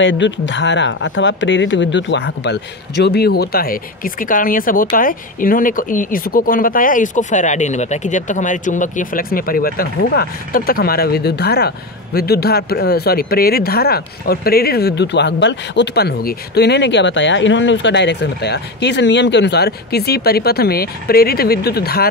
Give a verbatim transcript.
विद्युत धारा अथवा प्रेरित विद्युत वाहक बल जो भी होता है, किसके कारण ये सब होता है, इन्होंने इसको कौन बताया, इसको फैराडे ने बताया कि जब तक हमारे चुंबकीय फ्लक्स में परिवर्तन होगा तब तक हमारा विद्युत धारा विद्युत धारा सॉरी प्रेरित धारा और प्रेरित विद्युत वाहक बल उत्पन्न होगी। तो इन्होंने क्या बताया, इन्होंने उसका डायरेक्शन बताया कि इस नियम के अनुसार किसी परिपथ में प्रेरित विद्युत धारा